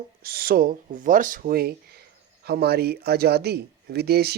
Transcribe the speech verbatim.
सौ वर्ष हुए हमारी आज़ादी, विदेशियों